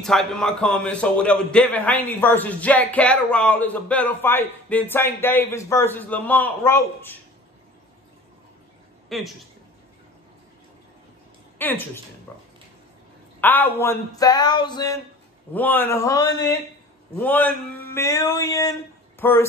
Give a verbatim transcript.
Type in my comments or whatever. Devin Haney versus Jack Catterall is a better fight than Tank Davis versus Lamont Roach. Interesting. Interesting, bro. I one thousand one hundred one million percent